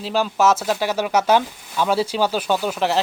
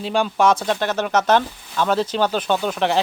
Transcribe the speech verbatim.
Minimum পাঁচ হাজার টাকা দামের কাতান আমরা দিচ্ছি মাত্র সতেরোশো টাকা।